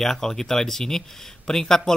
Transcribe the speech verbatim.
Ya, kalau kita lihat di sini peringkat